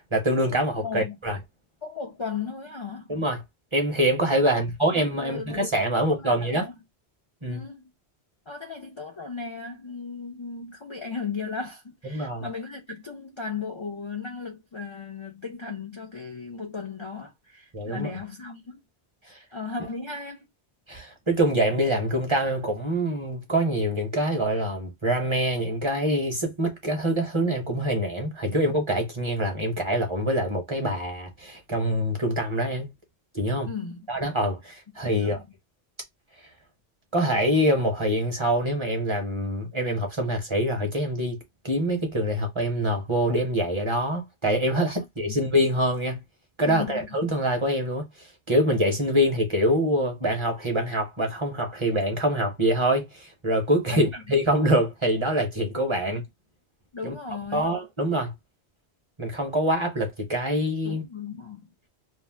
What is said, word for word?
là tương đương cả một học kỳ Ồ, rồi. có một tuần thôi á hả? Đúng rồi, em thì em có thể về thành phố, em em Ừ, thuê khách sạn ở một tuần vậy đó. Ừ, ừm, ờ, thế này thì tốt rồi nè, ừm, không bị ảnh hưởng nhiều lắm. đúng rồi. Mà mình có thể tập trung toàn bộ năng lực và tinh thần cho cái một tuần đó Dạ là đúng để rồi. học xong á. Ờ, hợp lý ha em. Nói chung giờ em đi làm trung tâm em cũng có nhiều những cái, gọi là, drama, những cái xích mích các thứ, các thứ này em cũng hơi nản. Hồi trước em có kể chị nghe là em cãi lộn với lại một cái bà trong trung tâm đó em, chị nhớ hông? Ừm, Đó, đó, ờ, thì, ờ, có thể một thời gian sau nếu mà em làm em em học xong thạc sĩ rồi chắc em đi kiếm mấy cái trường đại học em nộp vô để em dạy ở đó, tại em hết thích dạy sinh viên hơn nha. Cái đó là cái định ừm, hướng tương lai của em luôn á. Kiểu mình dạy sinh viên thì kiểu bạn học thì bạn học, bạn không học thì bạn không học vậy thôi, rồi cuối kỳ bạn ừm, thi không được thì đó là chuyện của bạn. Đúng đúng không rồi. có đúng rồi, mình không có quá áp lực về cái Đúng, đúng rồi.